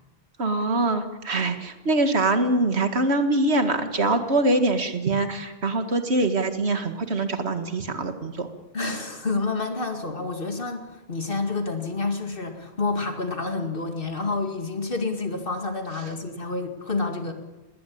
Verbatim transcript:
哦，唉，那个啥，你才刚刚毕业嘛，只要多给一点时间，然后多积累一下经验，很快就能找到你自己想要的工作。慢慢探索吧。我觉得像你现在这个等级，应该就是摸爬滚打了很多年，然后已经确定自己的方向在哪里，所以才会混到这个